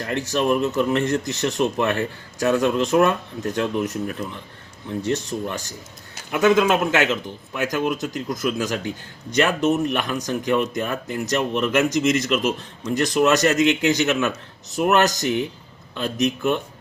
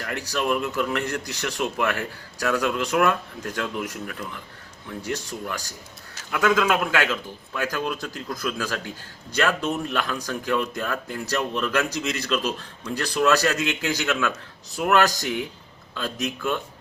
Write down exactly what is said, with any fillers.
अडीचचा वर्ग करणं हे जे अतिशय सोपं आहे. चाराचा वर्ग सोळा आणि त्याच्यावर दोन शून्य ठेवणार म्हणजे सोळाशे. आता मित्रांनो आपण काय करतो, पायथागोरसचं त्रिकूट शोधण्यासाठी ज्या दोन लहान संख्या होत्या त्यांच्या वर्गांची बेरीज करतो. म्हणजे सोळाशे अधिक एक्क्याऐंशी करणार, सोळाशे अधिक